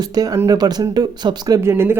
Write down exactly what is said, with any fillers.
చూస్తే hundred percent subscribe చేయండి. ఎందుకంటే